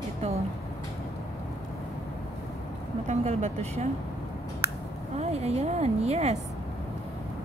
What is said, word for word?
Ito. Matanggal ba to siya? Ay, ayan. Yes.